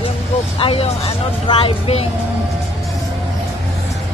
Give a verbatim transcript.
Yung book ay yung ano, driving